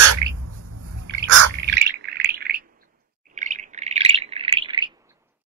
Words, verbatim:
(no speech)